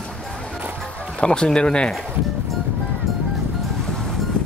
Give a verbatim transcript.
楽しんでるね。